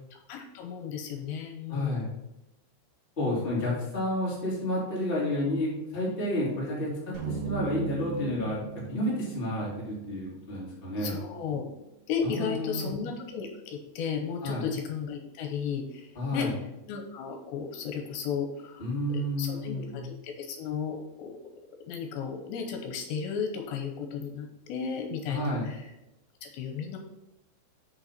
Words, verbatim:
あると思うんですよね。うん。はい。こう、その逆算をしてしまってるがゆえに、最低限これだけ使ってしまえばいいんだろうというのが、逆に読めてしまわれてるということなんですかね。そう。で、意外とそあんな時に限って、もうあ、ちょっとはい、時間がいったり、ね、はい。なんかこう、それこそ、うーえ、その日に限っん。て別のこう、何かをね、ちょっとしてるとかいうことになって、みたいな、はい。ちょっと読み